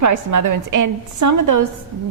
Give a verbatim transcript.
probably some other ones. And some of those